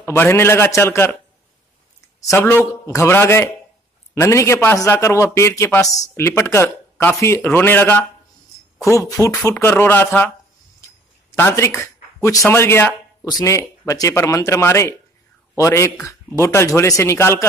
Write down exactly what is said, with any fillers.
बढ़ने लगा चलकर। सब लोग घबरा गए। नंदिनी के पास जाकर वह पेड़ के पास लिपटकर काफी रोने लगा, खूब फूट फूट कर रो रहा था। तांत्रिक कुछ समझ गया, उसने बच्चे पर मंत्र मारे और एक बोतल झोले से निकालकर